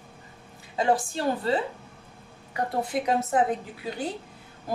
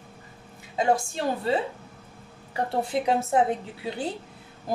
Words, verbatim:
Alors si on veut, quand on fait comme ça avec du curry,